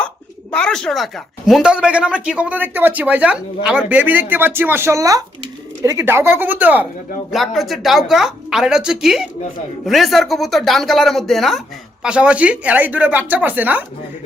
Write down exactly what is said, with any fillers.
বারোশো টাকা। মুমতাজ ভাই এখানে আমরা কি কবুতর দেখতে পাচ্ছি ভাইজান? আবার বেবি দেখতে পাচ্ছি মাশাআল্লাহ। এটা কি ডাউকা কবুতর? ব্ল্যাকটা হচ্ছে ডাউকা আর এটা হচ্ছে কি রেসার কবুতর, ডান কালারের মধ্যে না? পাশাপাশি এরাই দূরে বাচ্চা পাচ্ছে না?